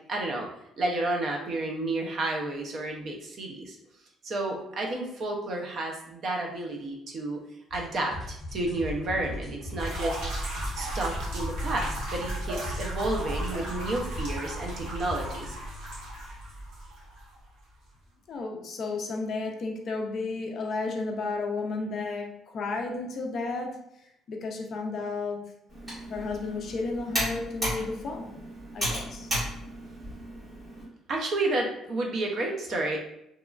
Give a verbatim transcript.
I don't know, La Llorona appearing near highways or in big cities. So I think folklore has that ability to adapt to a new environment. It's not just stuck in the past, but it keeps evolving with new fears and technologies. Oh, so someday I think there will be a legend about a woman that cried until death because she found out her husband was cheating on her through the phone, I guess. Actually, that would be a great story.